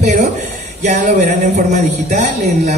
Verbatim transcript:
pero ya lo verán en forma digital en la